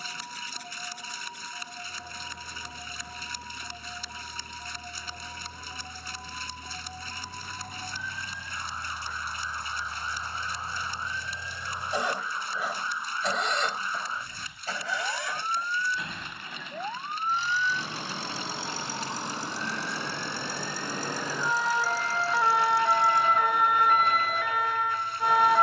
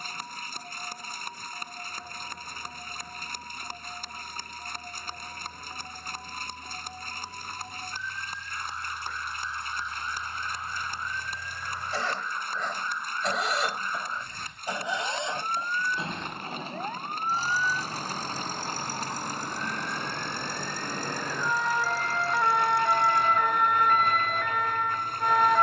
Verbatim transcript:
(no speech)